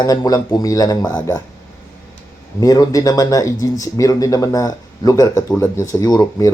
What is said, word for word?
Kailangan mo lang pumila ng maaga. Meron din naman na agency, meron din naman na lugar katulad niyan sa Europe, meron